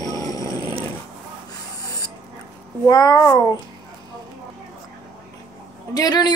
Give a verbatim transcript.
Wow. Dude,